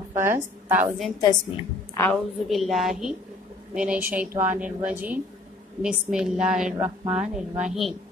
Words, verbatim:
First, thousand tasmiyah. A'udhu billahi minash shaitanir rajim. Bismillahir rahmanir rahim.